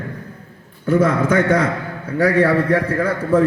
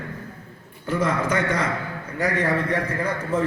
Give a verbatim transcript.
ಅಲ್ವಾ? ಅರ್ಥ ಆಯ್ತಾ? ಹಾಗಾಗಿ ಆ ವಿದ್ಯಾರ್ಥಿಗಳ ತುಂಬ